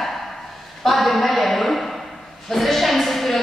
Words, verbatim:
Падаем на левую. Возвращаемся вперед.